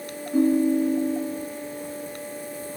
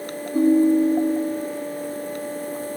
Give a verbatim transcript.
(no speech)